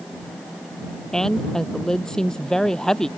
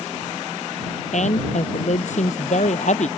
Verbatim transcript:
And uh, the lid seems very heavy.